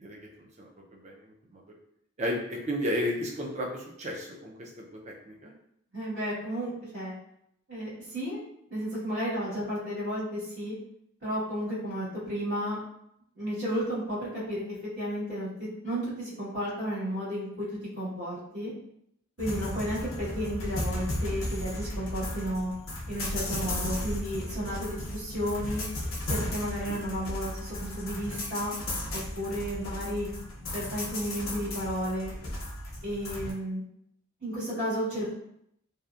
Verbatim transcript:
Direi che funziona proprio bene in quel modo. E hai e quindi hai riscontrato successo con questa tua tecnica? Eh beh, comunque cioè, ehm, sì, nel senso che magari la maggior parte delle volte sì, però comunque come ho detto prima, mi ci è voluto un po' per capire che effettivamente non ti non tutti si comportano nel modo in cui tu ti comporti, quindi non puoi neanche pretendere a volte che gli altri si comportino in un certo modo. Quindi sono nate discussioni perché magari non avevamo lo stesso punto di vista, oppure magari per fraintendimenti di parole. Ehm, in questo caso cer